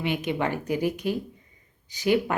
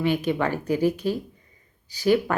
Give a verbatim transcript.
মেয়েকে বাড়িতে রেখেই সে